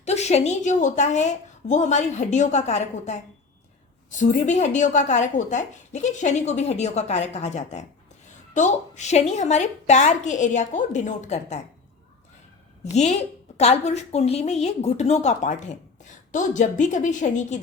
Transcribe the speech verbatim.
तो शनि जो होता है वो हमारी हड्डियों का कारक होता है। सूर्य भी हड्डियों का कारक होता है, लेकिन शनि को भी हड्डियों का कारक कहा जाता है। तो शनि हमारे पैर के एरिया को डिनोट करता है। ये कालपुरुष कुंडली में ये घुटनों का पार्ट है। तो जब भी कभी शनि की